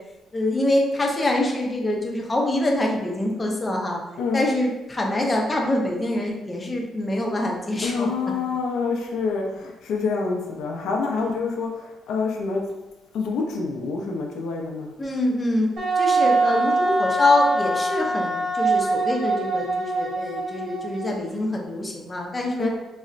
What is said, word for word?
呃，因为它虽然是这个，就是毫无疑问它是北京特色哈，嗯、但是坦白讲，大部分北京人也是没有办法接受的。啊，是是这样子的。还有那还有就是说，呃，什么卤煮什么之类的呢？嗯嗯，就是呃，卤煮火烧也是很，就是所谓的这个，就是呃，就是就是在北京很流行嘛，但是。